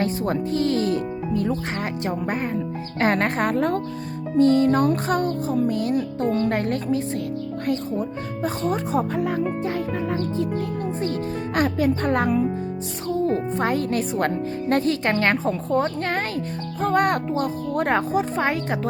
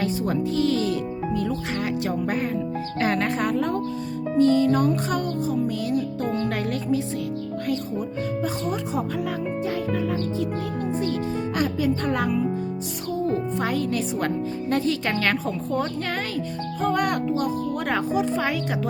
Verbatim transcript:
ในส่วนที่มีลูกค้าจองบ้านอ่านะคะแล้วมีน้องเข้าคอมเมนต์ตรง direct message ให้โค้ดว่าโค้ดขอพลังใจพลังจิตนิดนึงสิอ่าเป็นพลังสู้ไฟในส่วนหน้าที่การงานของโค้ดไงเพราะว่าตัวโค้ดอะโค้ดไฟกับตัว